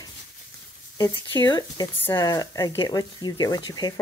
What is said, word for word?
It's cute. It's a, a get what you get what you pay for.